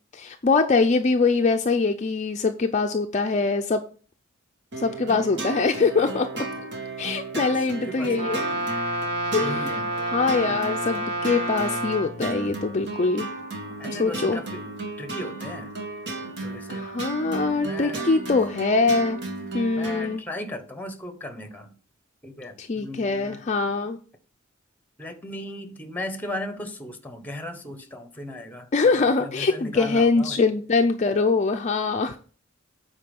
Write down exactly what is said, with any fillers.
बहुत है, ये भी वही वैसा ही है कि सबके पास होता है, सब सबके पास होता है। पहला हिंट तो सबके पास यही है। यही है। हाँ यार, सबके पास ही होता है, ये तो बिल्कुल। ऐसे क्वेश्चन सोचो। काफी ट्रिकी होते हैं थोड़े से। हाँ, ट्रिकी मैं तो है। मैं हम्म। ट्राई करता हूँ इसको करने का। ठीक है। ठीक है। हाँ। लेट मी थी, मैं इसके बारे में कुछ सोचता हूँ, गहरा सोचता हूँ, फिर आएगा। फिर जैसे निकालना गहन होगा भाई। चिंतन करो। हाँ।